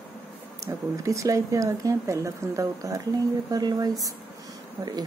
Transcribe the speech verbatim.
अब उल्टी सिलाई पे आ गए हैं, पहला फंदा उतार लेंगे पर्ल वाइज और एक